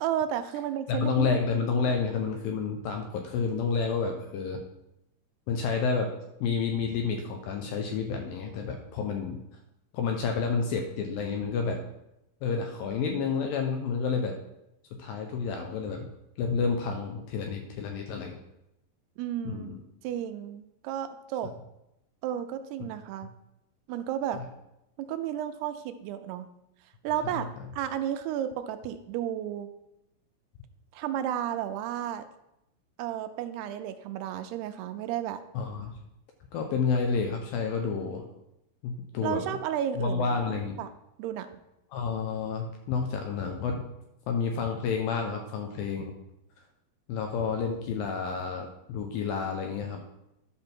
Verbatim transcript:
เออแต่คือมัน make แต่มัน sense ตรงที่ต้องแลกแต่มันต้องแลกไงแต่มันคือมันตามกฎคือมันต้องแลกว่าแบบเออมันใช้ได้แบบมีมีมีลิมิตของการใช้ชีวิตแบบนี้แต่แบบพอมันพอมันใช้ไปแล้วมันเสพติดอะไรเงี้ยมันก็แบบเออนะขออีกนิดนึงแล้วกันมันก็เลยแบบสุดท้ายทุกอย่างมันก็เลยแบบเริ่มเริ่มพังทีละนิดทีละนิดอะไรเงี้ยอืมอืมจริงก็จบใช่เออก็จริงนะคะมันก็แบบใช่มันก็มีเรื่องข้อคิดเยอะเนาะแล้วใช่แบบใช่อ่ะอันนี้คือปกติดูธรรมดาแบบว่าเออเป็นงานอดิเรกธรรมดาใช่ไหมคะไม่ได้แบบอ่าก็เป็นไงานอดิเรกครับใช่ก็ดูดูเราแบบชอบอะไรอย่างอื่นไหมว่างๆอะไรอย่างงี้ แบบดูหนังเอ่อนอกจากหนังก็มีฟังเพลงบ้างครับฟังเพลงแล้วก็เล่นกีฬาดูกีฬาอะไรอย่างเงี้ยครับ